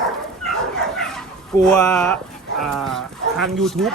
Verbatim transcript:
กลัวทาง YouTube